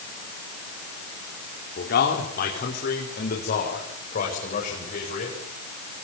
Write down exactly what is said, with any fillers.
For God, my country, and the Tsar, cries the Russian patriot.